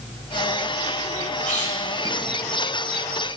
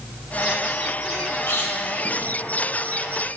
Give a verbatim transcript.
(no speech)